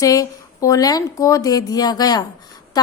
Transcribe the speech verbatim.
से पोलैंड को दे दिया गया।